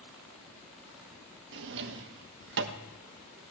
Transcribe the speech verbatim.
(no speech)